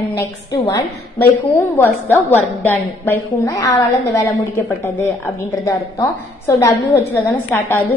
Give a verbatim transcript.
next one, by whom was the work done? By whom na யாரால இந்த வேலை முடிக்கப்பட்டது அப்படின்றது அர்த்தம். So W H ல தான ஸ்டார்ட் ஆகுது.